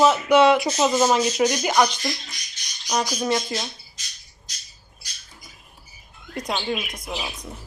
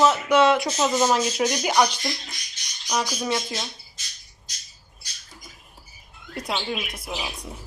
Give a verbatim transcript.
da çok fazla zaman geçiyor diye bir açtım. Aa, kızım yatıyor. Bir tane de yumurtası var altında.